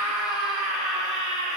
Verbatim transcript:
(no speech)